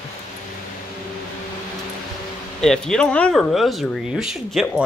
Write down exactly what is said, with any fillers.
If you don't have a rosary, you should get one.